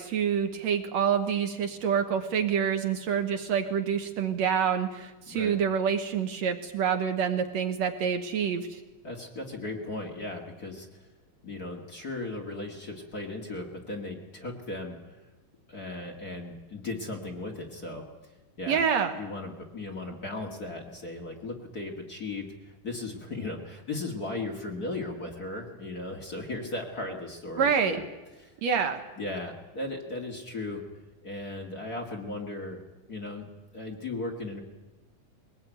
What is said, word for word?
to take all of these historical figures and sort of just like reduce them down to right. their relationships rather than the things that they achieved. That's that's a great point, yeah, because, you know, sure, the relationships played into it, but then they took them uh, and did something with it. So, yeah, yeah. you want to you want to balance that and say, like, look what they've achieved. This is, you know, this is why you're familiar with her, you know. So here's that part of the story. Right. Yeah. Yeah, that is, that is true. And I often wonder, you know, I do work in an